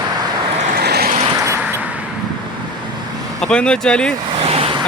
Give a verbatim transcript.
അപ്പോൾ എന്ന് വെച്ചാൽ